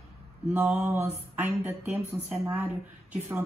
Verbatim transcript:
Nós ainda temos um cenário de fronteira